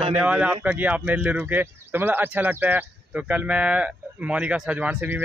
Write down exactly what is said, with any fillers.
धन्यवाद आपका कि आप मेरे लिए रुके, तो मतलब अच्छा लगता है। तो कल मैं मोनिका सजवान से भी